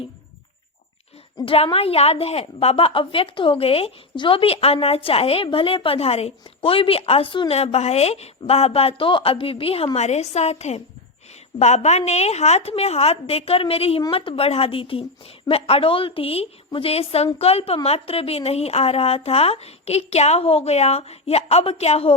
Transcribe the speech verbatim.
Drama याद है, बाबा अव्यक्त हो गए। जो भी आना चाहे भले पधारे, कोई भी आंसू न बहाए, बाबा तो अभी भी हमारे साथ है। बाबा ने हाथ में हाथ देकर मेरी हिम्मत बढ़ा दी थी। मैं अडोल थी। मुझे ये संकल्प मात्र भी नहीं आ रहा था कि क्या हो गया या अब क्या हो